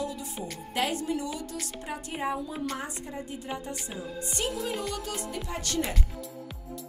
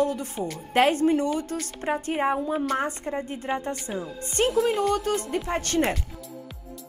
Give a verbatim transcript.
do forno. dez minutos para tirar uma máscara de hidratação. cinco minutos de patinete.